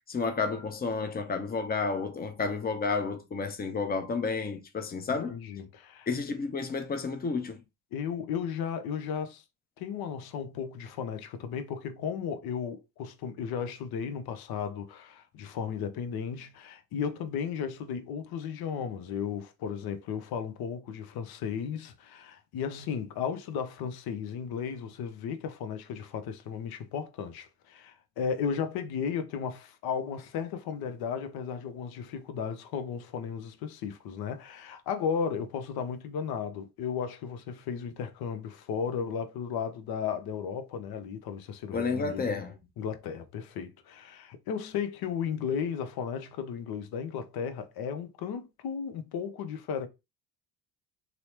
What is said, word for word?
Se um acaba em consoante, um acaba em vogal, outro um acaba em vogal, o outro começa em vogal também, tipo assim, sabe? Entendi. Esse tipo de conhecimento pode ser muito útil. Eu, eu já, eu já tenho uma noção um pouco de fonética também, porque como eu costumo, eu já estudei no passado de forma independente, e eu também já estudei outros idiomas. Eu, por exemplo, eu falo um pouco de francês, e assim, ao estudar francês e inglês, você vê que a fonética de fato é extremamente importante. É, eu já peguei, eu tenho uma, alguma certa familiaridade, apesar de algumas dificuldades com alguns fonemas específicos, né? Agora, eu posso estar muito enganado. Eu acho que você fez o intercâmbio fora, lá pelo lado da, da Europa, né? Ali, talvez seja o Foi na Reino Inglaterra. Unido, Inglaterra, perfeito. Eu sei que o inglês, a fonética do inglês da Inglaterra é um tanto, um pouco diferente.